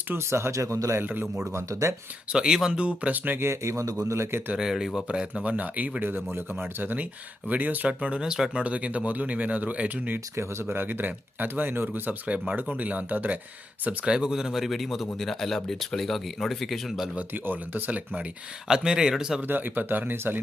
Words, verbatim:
ಸಹಜ ಗೊಂದಲ ಎಲ್ಲರಲ್ಲೂ ಮೂಡುವಂಥದ್ದೇ. ಸೊ ಈ ಒಂದು ಪ್ರಶ್ನೆಗೆ, ಈ ಒಂದು ಗೊಂದಲಕ್ಕೆ ತೆರೆ ಎಳೆಯುವ ಪ್ರಯತ್ನವನ್ನ ಈ ವಿಡಿಯೋದ ಮೂಲಕ ಮಾಡ್ತಾ ಇದ್ದೀನಿ. ವಿಡಿಯೋ ಸ್ಟಾರ್ಟ್ ಮಾಡೋಣ. ಸ್ಟಾರ್ಟ್ ಮಾಡೋದಕ್ಕಿಂತ ಮೊದಲು ನೀವೇನಾದರೂ ಎಜು ನೀಡ್ಸ್ಗೆ ಹೊಸಬರಾಗಿದ್ರೆ ಅಥವಾ ಇನ್ನೂವರೆಗೂ ಸಬ್ಸ್ಕ್ರೈಬ್ ಮಾಡಿಕೊಂಡಿಲ್ಲ ಅಂತಾದ್ರೆ ಸಬ್ಸ್ಕ್ರೈಬ್ ಆಗೋದನ್ನು ಮರಿಬೇಡಿ ಮತ್ತು ಮುಂದಿನ ಎಲ್ಲ ಅಪ್ಡೇಟ್ಸ್ಗಳಿಗಾಗಿ ನೋಟಿಫಿಕೇಶನ್ ಬೆಲ್ ಒತ್ತಿ ಆಲ್ ಅಂತ ಸೆಲೆಕ್ಟ್ ಮಾಡಿ. ಆದ್ಮೇಲೆ ಎರಡು ಸಾವಿರದ ಇಪ್ಪತ್ತಾರನೇ ಸಾಲಿನ